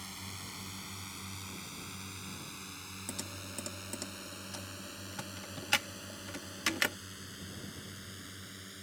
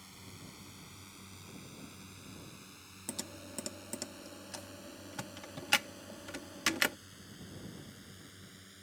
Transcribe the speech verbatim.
(no speech)